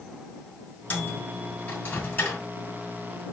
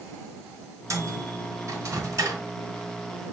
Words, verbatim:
(no speech)